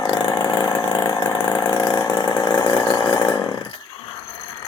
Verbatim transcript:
(no speech)